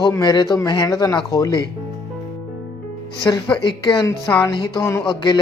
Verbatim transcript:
ਉਹ ਮੇਰੇ ਤੋਂ ਮਿਹਨਤ ਨਾ ਖੋਹ ਲਈ। ਸਿਰਫ ਇੱਕ ਇਨਸਾਨ ਹੀ ਤੁਹਾਨੂੰ ਅੱਗੇ